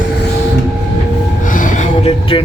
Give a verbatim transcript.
আমাদের ট্রেন